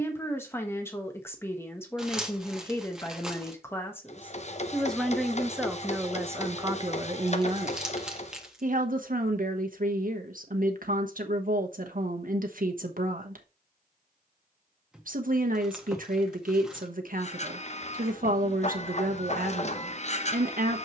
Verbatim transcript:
The emperor's financial expedients were making him hated by the moneyed classes. He was rendering himself no less unpopular in the army. He held the throne barely three years, amid constant revolts at home and defeats abroad. Troops of Leonidas betrayed the gates of the capital to the followers of the rebel admiral, and at